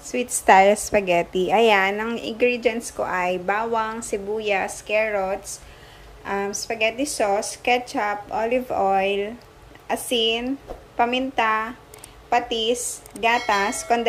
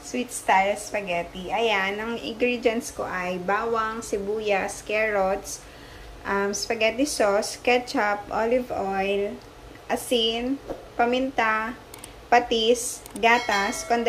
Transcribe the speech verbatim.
Sweet style spaghetti. Ayan, ang ingredients ko ay bawang, sibuyas, carrots, um, spaghetti sauce, ketchup, olive oil, asin, paminta, patis, gatas, condensed